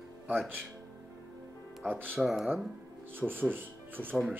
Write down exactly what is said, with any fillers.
Aç. Atsan susuz, susamış.